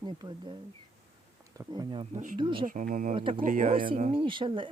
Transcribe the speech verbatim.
не подаєш. Так, понятно, що, дуже, що воно влияє. Таку осінь, да? Мені ще